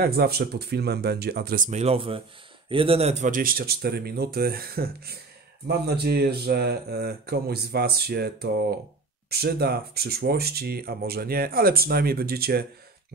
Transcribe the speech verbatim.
Jak zawsze pod filmem będzie adres mailowy. jedyne dwadzieścia cztery minuty. Mam nadzieję, że komuś z Was się to przyda w przyszłości, a może nie, ale przynajmniej będziecie